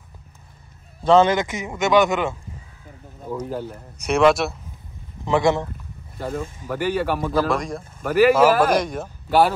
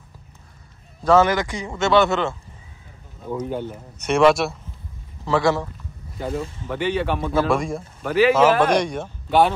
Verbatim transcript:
जान ले रखी उसके बाद फिर ਉਹੀ ਗੱਲ ਹੈ ਸੇਵਾ ਚ ਮਗਨ ਚਲੋ ਵਧੀਆ ਹੀ ਆ ਕੰਮ ਵਧੀਆ ਵਧੀਆ ਹੀ ਆ ਵਧੀਆ ਹੀ ਆ